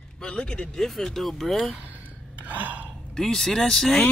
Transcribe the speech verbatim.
Bro, look at the difference though, bruh. Do you see that shit?